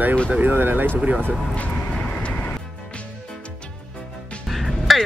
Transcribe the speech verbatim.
来我的频道再来来一首歌曲，老师。